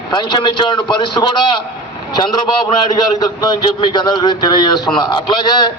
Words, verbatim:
Pension ఇచ్చే పరిస్థితి కూడా చంద్రబాబు నాయుడు గారికి దక్కుతుందని చెప్పి మీకు అందరికీ తెలియజేస్తున్నా. అట్లాగే